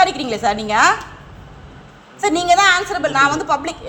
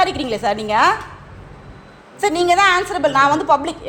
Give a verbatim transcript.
இருக்கிறீங்களே சார் நீங்கள் சார் நீங்கள் தான் ஆன்சரபிள். நான் வந்து பப்ளிக்